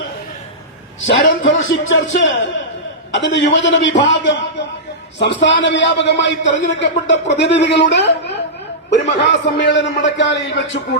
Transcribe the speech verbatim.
Sharon fellowship church അതിന്റെ യുവജന വിഭാഗം സംസ്ഥാന വ്യാപകമായി തെരഞ്ഞെടുക്കപ്പെട്ട പ്രതിനിധികളുടെ ഒരു മഹാസമ്മേളനം മടക്കാലയിൽ വെച്ചു.